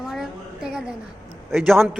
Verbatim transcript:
আমার টাকা দেয় না। এই যখন